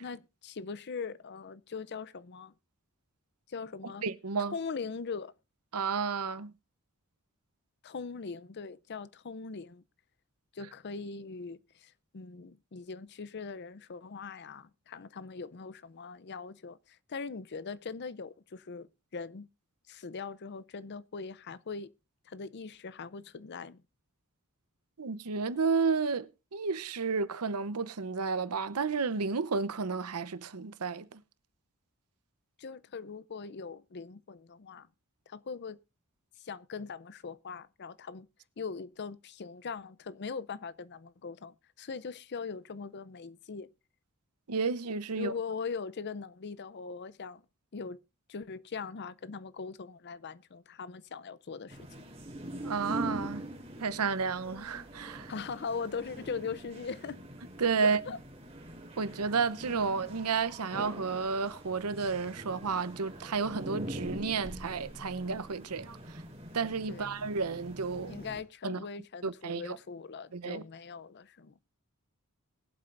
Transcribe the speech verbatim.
那岂不是呃，就叫什么叫什么灵吗？通灵者？啊，通灵，对，叫通灵，就可以与嗯已经去世的人说话呀，看看他们有没有什么要求。但是你觉得真的有，就是人死掉之后，真的会还会他的意识还会存在吗？我觉得意识可能不存在了吧，但是灵魂可能还是存在的。就是他如果有灵魂的话，他会不会想跟咱们说话？然后他们又有一段屏障，他没有办法跟咱们沟通，所以就需要有这么个媒介。也许是有，如果我有这个能力的话，我想有就是这样的话跟他们沟通，来完成他们想要做的事情。啊，太善良了。哈哈哈，我都是拯救世界。对，我觉得这种应该想要和活着的人说话，就他有很多执念才才应该会这样，但是一对，般人就应该尘可能归尘，土归就没有。土了，就对，没有了，是吗？